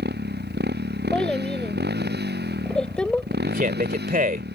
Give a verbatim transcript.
Hola, miren. Estamos... Can't make it pay.